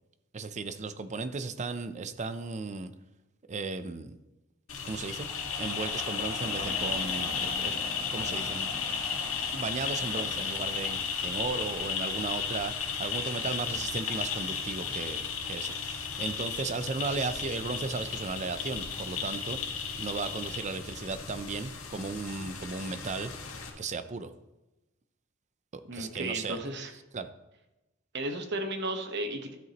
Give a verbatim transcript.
Es decir, es- los componentes están, están eh, ¿cómo se dice? Envueltos con bronce en vez de con, eh, ¿cómo se dice? Bañados en bronce en lugar de en oro o en alguna otra, algún otro metal más resistente y más conductivo que, que eso. Entonces, al ser una aleación, el bronce sabes que es una aleación, por lo tanto, no va a conducir la electricidad tan bien como un, como un metal que sea puro. O que es Ok, que no sé. entonces, Claro. en esos términos, eh, y